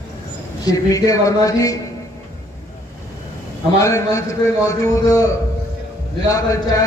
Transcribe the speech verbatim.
Shri P के वर्मा जी, हमारे मंच पे मौजूद जिला पंचायत